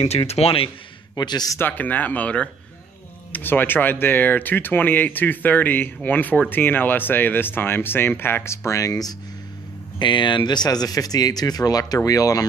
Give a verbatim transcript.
two twenty, which is stuck in that motor. So I tried their two twenty-eight, two thirty, one fourteen L S A this time, same pack springs. And this has a fifty-eight tooth reluctor wheel, and I'm